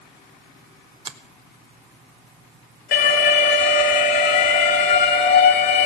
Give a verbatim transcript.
(no speech)